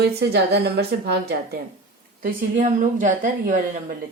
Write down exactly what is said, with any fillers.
तो इससे ज्यादा नंबर से भाग जाते हैं, तो इसीलिए हम लोग ज्यादातर ये वाले नंबर लेते हैं।